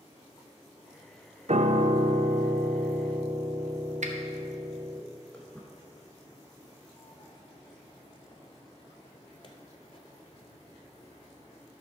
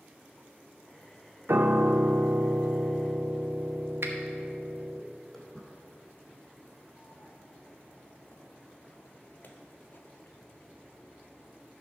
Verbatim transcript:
(no speech)